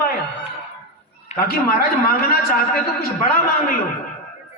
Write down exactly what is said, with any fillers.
कहा कि महाराज मांगना चाहते तो कुछ बड़ा मांग लो।